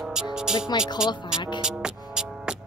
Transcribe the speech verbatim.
with my Kofax.